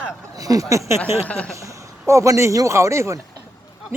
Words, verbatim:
โอ้เพิ่นนี่หิวเขาดิเพิ่น